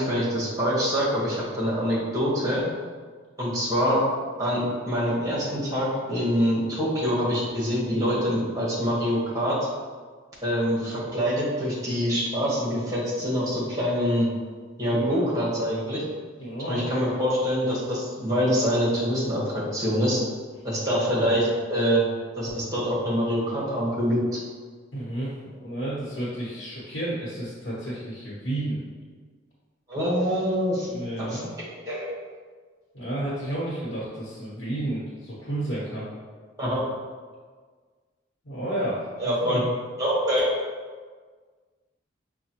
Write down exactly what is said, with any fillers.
wenn ich das falsch sage, aber ich habe da eine Anekdote. Und zwar an meinem ersten Tag in Tokio habe ich gesehen, wie Leute als Mario Kart ähm, verkleidet durch die Straßen gefetzt sind auf so kleinen, ja, Go-Karts eigentlich. Und ich kann mir vorstellen, dass das, weil das eine Touristenattraktion ist, dass da vielleicht, äh, dass es dort auch eine Mario Kart-Ampel gibt. Mhm. Na, das wird dich schockieren. Es ist tatsächlich Wien. Was? Ja. Das, Ja, hätte ich auch nicht gedacht, dass Wien so cool sein kann. aha. Oh ja. Ja, voll. Okay.